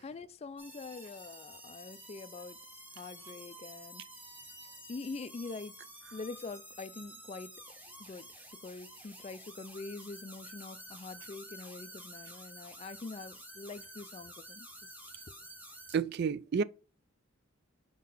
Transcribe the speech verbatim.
And his songs are, uh, I would say, about heartbreak, and he, he, he writes lyrics are, I think, quite good because he tries to convey his emotion of a heartbreak in a very good manner, and I, I think I like the songs of him. Okay, yeah,